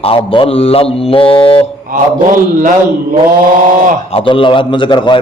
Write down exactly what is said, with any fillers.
আদাল্লাল্লাহ আদাল্লাল্লাহ আদাল্লাহ Wahid মুজাক্কার